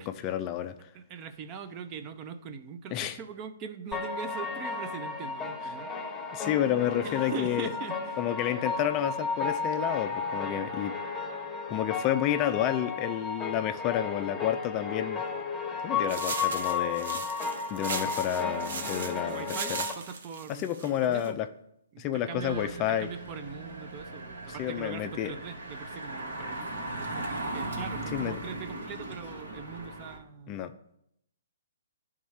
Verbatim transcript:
configurar la hora. El refinado creo que no conozco ningún cartucho de Pokémon que no tenga eso dentro, pero sí te entiendo, ¿no? Sí, pero me refiero a que como que le intentaron avanzar por ese lado, pues como que, y como que fue muy gradual el, la mejora, como en la cuarta también. ¿Cómo dio la cuarta? Como de, de una mejora de la Wi-Fi, tercera. Cosas por... Así pues como la, la, sí, pues las cosas Wi-Fi. Por el mundo, todo eso. Sí, me metí. De por sí como, claro, sí, no me... tres D completo, pero el mundo está... No.